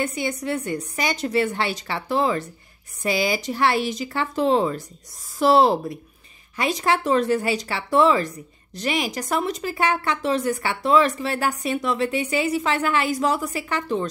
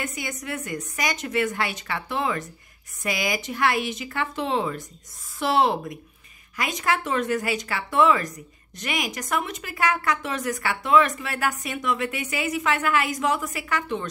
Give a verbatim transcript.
Esse, esse vezes esse. sete vezes raiz de quatorze, sete raiz de quatorze, sobre raiz de quatorze vezes raiz de quatorze, gente, é só multiplicar quatorze vezes quatorze, que vai dar cento e noventa e seis, e faz a raiz, volta a ser quatorze.